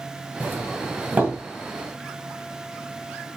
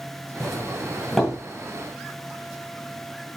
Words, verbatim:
(no speech)